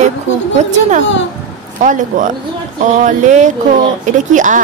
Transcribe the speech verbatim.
দেখো হচ্ছে না। অ লেখো, অ লেখো। এটা কি আ?